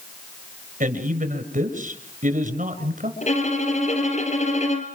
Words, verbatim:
And even at this, it is not infallible.